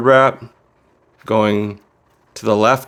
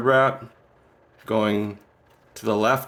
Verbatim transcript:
wrap going to the left